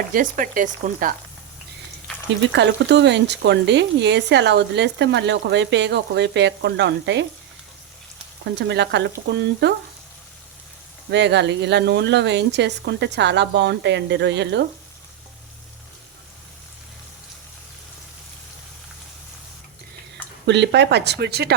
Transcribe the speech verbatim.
Cut చేసి పెట్టేసుకుంటా. ఇవి కలుపుతూ వేయించుకోండి. వేసి అలా వదిలేస్తే మళ్ళీ ఒకవైపు వేగ ఒకవైపు వేయకుండా ఉంటాయి. కొంచెం ఇలా కలుపుకుంటూ వేగాలి. ఇలా నూనెలో వేయించేసుకుంటే చాలా బాగుంటాయండి రొయ్యలు. ఉల్లిపాయ, పచ్చిమిర్చి,